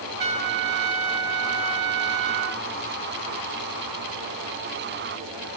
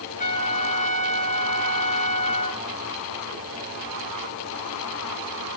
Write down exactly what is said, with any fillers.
(no speech)